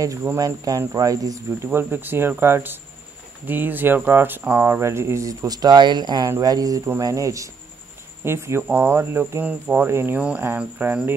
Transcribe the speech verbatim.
Women can try these beautiful pixie haircuts. These haircuts are very easy to style and very easy to manage. If you are looking for a new and trendy